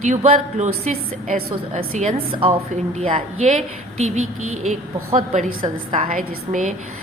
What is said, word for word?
tuberculosis association of India, ये TB की एक बहुत बड़ी संस्था है जिसमें